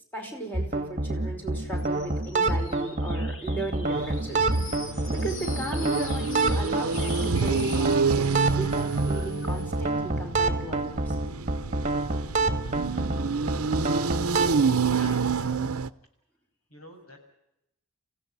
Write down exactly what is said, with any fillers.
especially helpful for children who struggle with anxiety or learning differences because the calm environment allows them to stay confident without feeling constantly compared to others. You know that